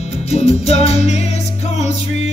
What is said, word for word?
When the darkness comes for you.